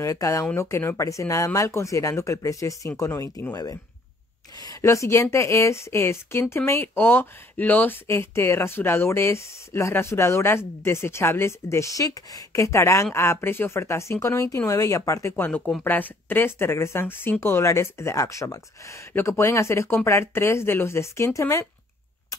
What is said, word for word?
cada uno, que no me parece nada mal considerando que el precio es cinco noventa y nueve. Lo siguiente es eh, Skintimate o los este, rasuradores, las rasuradoras desechables de Schick, que estarán a precio de oferta cinco noventa y nueve, y aparte cuando compras tres te regresan cinco dólares de extra bucks. Lo que pueden hacer es comprar tres de los de Skintimate